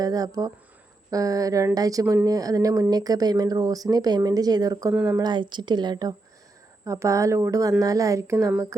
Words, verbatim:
അതായത് അപ്പോൾ രണ്ടാഴ്ച മുന്നേ അതിൻ്റെ മുന്നേയൊക്കെ പേയ്മെൻറ്റ് റോസിന് പേയ്മെൻറ്റ് ചെയ്തവർക്കൊന്നും നമ്മൾ അയച്ചിട്ടില്ല കേട്ടോ. അപ്പോൾ ആ ലോഡ് വന്നാലായിരിക്കും നമുക്ക്